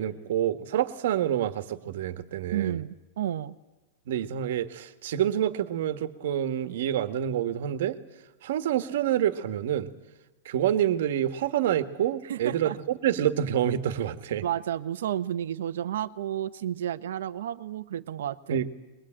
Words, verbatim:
꼭 설악산으로만 갔었거든 그때는. 음, 어, 근데 이상하게 지금 생각해보면 조금 이해가 안 되는 거기도 한데 항상 수련회를 가면은 교관님들이 화가 나 있고 애들한테 소리를 질렀던 경험이 있던 것 같아. 맞아. 무서운 분위기 조정하고, 진지하게 하라고 하고, 그랬던 것 같아.